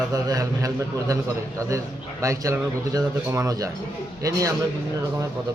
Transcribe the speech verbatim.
যাতে হেলমেট পরিধান করে তাদের বাইক চালানোর গতিটা যাতে কমানো যায় এ নিয়ে আমরা বিভিন্ন রকমের পদক্ষেপ